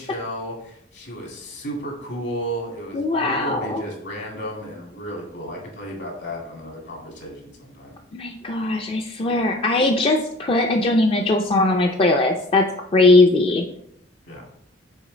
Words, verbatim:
chill. She was super cool. It was wow. really just random and really cool. I could tell you about that in another conversation sometime. Oh my gosh, I swear. I just put a Joni Mitchell song on my playlist. That's crazy.